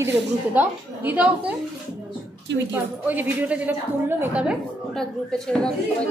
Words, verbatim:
গ্রুপে দাও দিয়ে দাও ওকে কি ভিডিও ওই যে ভিডিওটা যেটা করলো মেকআপে ওটা গ্রুপে ছেড়ে দাও।